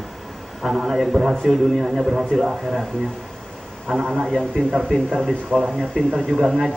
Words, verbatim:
Anak-anak yang berhasil dunianya, berhasil akhiratnya. Anak-anak yang pintar-pintar di sekolahnya, pintar juga ngaji.